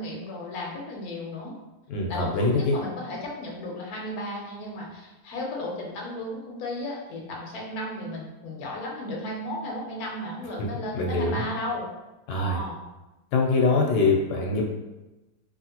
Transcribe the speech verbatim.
nghiệm rồi, làm rất là nhiều nữa. Ừm, Là hợp lúc lý thứ đó nhất chứ. mà mình có thể chấp nhận được là hai mươi ba nha, nhưng mà theo cái lộ trình tăng lương của công ty á, thì tầm sang năm thì mình mình giỏi lắm thì được hai mươi mốt, hai mốt phẩy năm mà hổng lận tới lên Mình tới hiểu. hai ba đâu. Rồi, Ờ. trong khi đó thì bạn như